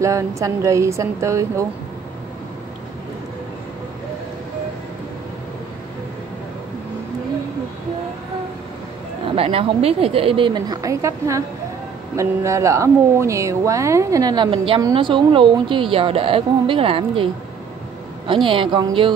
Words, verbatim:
lên xanh rì xanh tươi luôn. À, bạn nào không biết thì cái i bê mình hỏi cách ha. Mình lỡ mua nhiều quá cho nên là mình dăm nó xuống luôn, chứ giờ để cũng không biết làm gì. Ở nhà còn dư